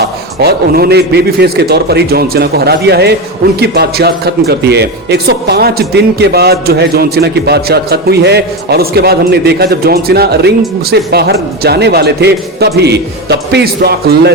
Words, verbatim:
और उन्होंने baby face के तौर पर ही जॉन सीना को हरा दिया है, उनकी बादशाहत खत्म कर दी है। एक सौ पाँच दिन के बाद जो है जॉन सीना की बादशाहत खत्म हुई है और उसके बाद हमने देखा जब जॉन सीना रिंग से बाहर जाने वाले थे तभी द पीस रॉक